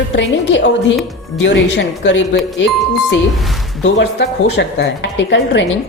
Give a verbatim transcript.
Training की अवधि duration करीब एक से दो वर्ष तक हो सकता है। Practical training